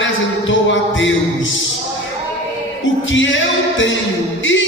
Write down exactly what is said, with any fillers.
apresentou a Deus. O que eu tenho